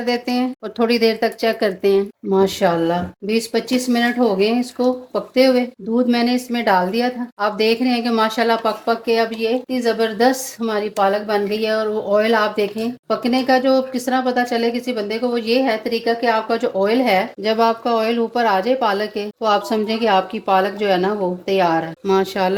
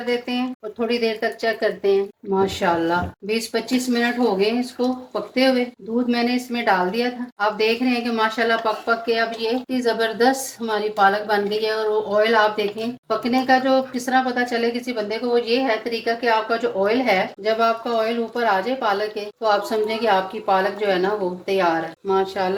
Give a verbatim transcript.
देते हैं और थोड़ी देर तक चेक करते हैं। माशाल्लाह बीस पच्चीस मिनट हो गए इसको पकते हुए। दूध मैंने इसमें डाल दिया था। आप देख रहे हैं कि माशाल्लाह पक पक के अब ये इतनी जबरदस्त हमारी पालक बन गई है। और ऑयल आप देखें पकने का जो किस तरह पता चले किसी बंदे को, वो ये है तरीका कि आपका जो ऑयल है, जब आपका ऑयल ऊपर आ जाए पालक के, तो आप समझें कि आपकी पालक जो है ना वो तैयार है। माशाल्लाह